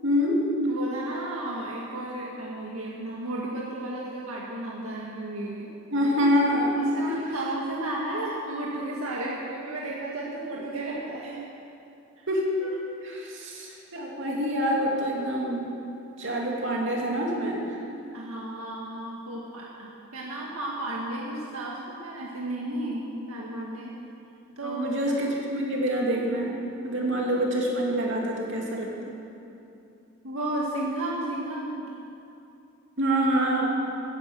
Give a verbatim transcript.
हं. बघा ना, एक अ, हे आहे ना, मोटू पतलूवाला जो कार्टून आता है मूवी, उसमें तो कहाँ से लाना है मोटू के सारे मूवी में देखा जाए तो मोटू क्या करता है? वही यार, वो तो एकदम चालू पांडे थे ना उसमें। हाँ, वो पा, क्या नाम, हाँ पांडे कुछ था उसमें शायद, ऐसे नहीं नहीं चाल पांडे तो। अब मुझे उसके चश्मे के बिना देखना है। अगर मान लो वो चश्मा नहीं लगाता तो कैसा लगता। वो सिंघम सिंघम। हाँ हाँ।